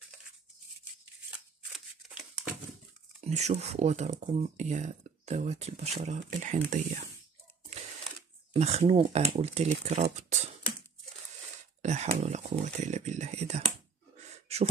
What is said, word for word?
نشوف وضعكم يا ذوات البشرة الحمضية. مخنوقة، قلت لك ربط، لا حول ولا قوة إلا بالله. إيه ده؟